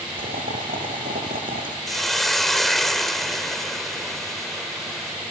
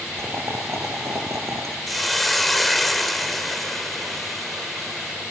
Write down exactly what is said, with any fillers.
(no speech)